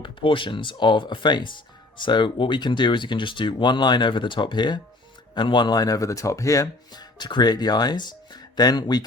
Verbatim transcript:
proportions of a face. So what we can do is you can just do one line over the top here and one line over the top here to create the eyes. Then we